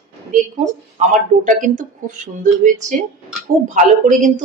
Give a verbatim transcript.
দেখুন আমার ডোটা কিন্তু খুব সুন্দর হয়েছে, খুব ভালো করে কিন্তু